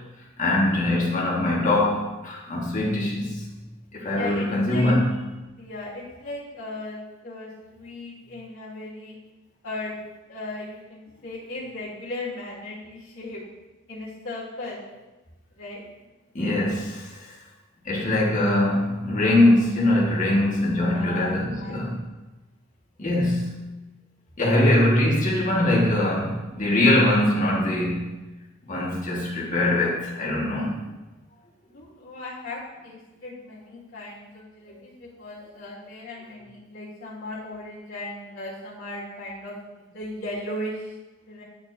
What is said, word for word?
and it's one of my top uh, sweet dishes if I Yeah, were to it's consume like one. yeah, it's like uh, uh sweet in a very uh, uh you can say irregular manner dish shape in a circle, right? Yes, it's like uh, rings, you know, like rings joined Yeah, together. So exactly. yes, yeah. Have you ever tasted one like uh, the real ones, not the ones just prepared with I don't know. No, no, I have tasted many kinds of jalebis because uh, there are many, like some are orange and uh, some are kind of the yellowish, right?